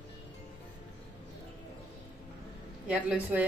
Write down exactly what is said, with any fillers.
ইয়াত লৈছো